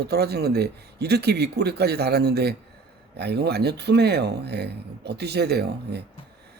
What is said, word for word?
떨어진 건데 이렇게 윗꼬리까지 달았는데 야 이거 완전 투매예요. 예, 버티셔야 돼요. 예.